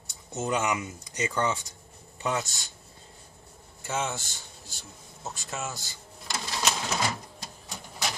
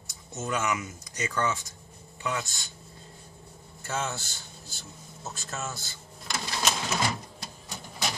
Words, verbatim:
all um, aircraft parts, cars, some box cars.